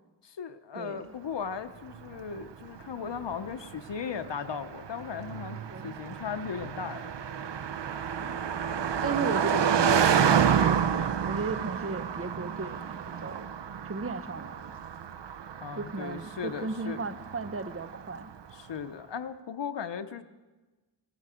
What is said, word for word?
是呃，不过我还就是就是看过他好像跟许昕也搭档过，但我感觉他好像体型差距有点大。但是我觉得，我觉得可能是别国队就练上了，啊、就可能就更新换换代比较快。是的，哎，不过我感觉就